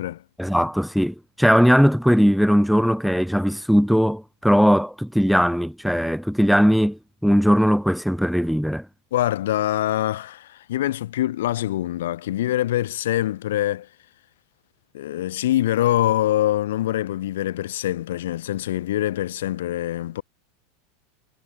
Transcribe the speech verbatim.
Esatto, sì. Cioè ogni anno tu puoi rivivere un giorno che hai già vissuto, però tutti gli anni, cioè tutti gli anni un giorno lo puoi sempre rivivere. Guarda, io penso più la seconda, che vivere per sempre, eh, sì, però non vorrei poi vivere per sempre, cioè nel senso che vivere per sempre è un po'.